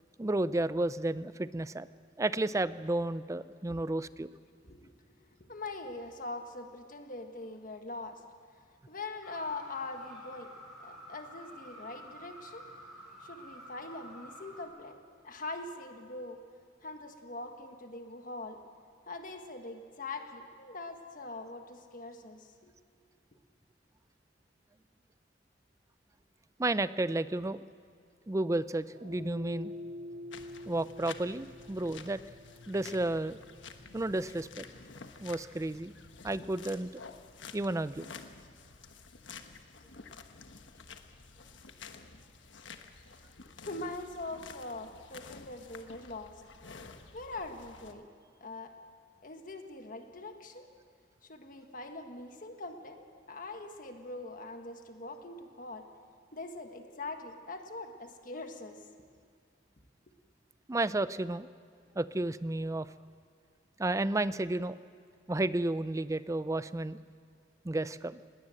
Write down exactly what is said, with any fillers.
Bro, they are worse than fitness app. At least app don't uh, you know roast you. My uh, socks uh, pretended they were lost. Where uh, are we going? Uh, Is this the right direction? Should we file a missing complaint? I said, bro, I'm just walking to the hall. Uh, they said, exactly. That's uh, what scares us. Mine acted like you know Google search. Did you mean walk properly, bro? That this uh, you know disrespect was crazy. I couldn't even argue. My socks uh, pretended they were lost. Where are we going? Uh, is this the right direction? Should we file a missing complaint? I said, bro, I'm just walking to hall. They said, exactly. That's what scares us. My socks, you know, accused me of, uh, and mine said, you know, why do you only get a wash when guests come?